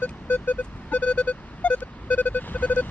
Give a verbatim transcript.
(no speech)